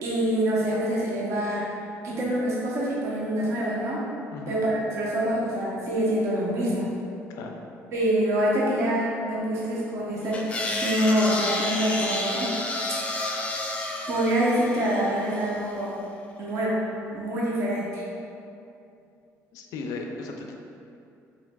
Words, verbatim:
y no sé, a veces se les va quitando unas cosas y poniendo unas nuevas, ¿no? Ujú, Pero para nuestros ojos, o sea, sigue siendo lo mismo. claro. Pero ahorita que ya, como dices, con esta tecnología, o sea, tanta innovación, podría decir que a la vez es algo nuevo, muy diferente. Sí, de o sea, te